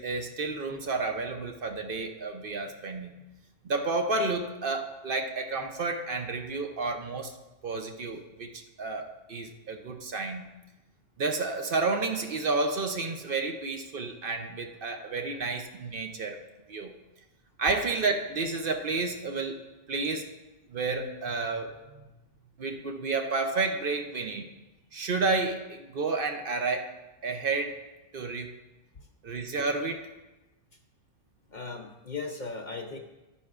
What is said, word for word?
uh, still rooms are available for the day uh, we are spending. The proper look uh, like a comfort and review are most positive, which uh, is a good sign. The su- surroundings is also seems very peaceful and with a very nice nature view. I feel that this is a place will place where uh, it would be a perfect break we need. Should I go and arrive ahead to re- reserve it? Um, yes, uh, I think.